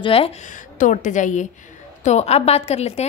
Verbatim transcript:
जो है तोड़ते जाइए। तो अब बात कर लेते हैं